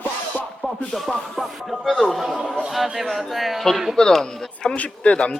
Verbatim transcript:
아, 네, 맞아요. 저도 꽃배달 왔는데 삼십 대 남자